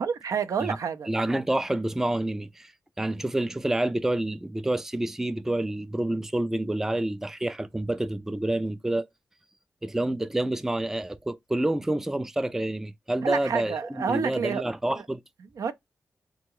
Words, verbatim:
هقول لك حاجه هقول لك حاجه اللي عندهم ح- توحد بيسمعوا انمي. يعني تشوف ال- تشوف العيال بتوع ال... بتوع السي بي سي، بتوع البروبلم سولفنج، والعيال الدحيحه الكومباتيتيف بروجرامينج كده، تلاقيهم ده تلاقيهم بيسمعوا، ك- كلهم فيهم صفه مشتركه للانمي. هل هقول لك ده ده حاجه هل هقول لك ده ليه دليل على التوحد؟